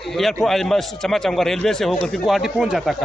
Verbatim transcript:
Airport चमा चाहूँगा railway से होकर के गुवाहाटी पहुँच जाता।